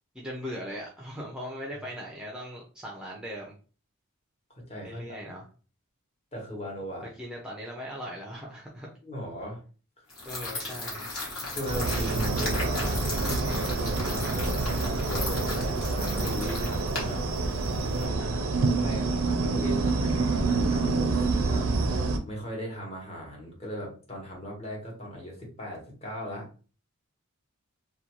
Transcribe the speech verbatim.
กินจนเบื่อเลยอ่ะเพราะมันไม่ได้ไปไหนอะต้องสั่งร้านเดิมเข้าใจเข้าใจเรื่อยๆเนาะแต่คือวาโลอะเรากินในตอนนี้เราไม่อร่อยแล้ว หรอ เออใช่คือเรากินวาโลอะไม่ไม่ค่อยได้ทำอาหารก็เลยแบบตอนทำรอบแรกก็ตอนอายุสิบแปดสิบเก้าละ